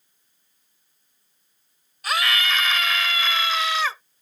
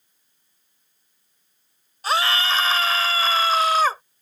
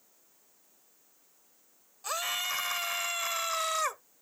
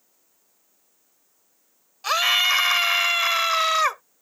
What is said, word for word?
(no speech)